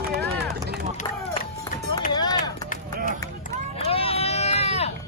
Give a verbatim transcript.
Yeah. Oh, yeah. Yeah.